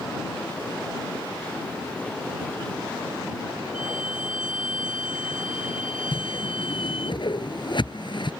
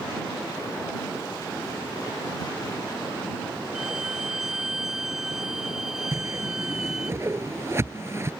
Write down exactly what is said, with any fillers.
(no speech)